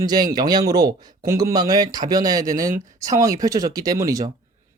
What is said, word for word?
전쟁 영향으로 공급망을 다변화해야 되는 상황이 펼쳐졌기 때문이죠.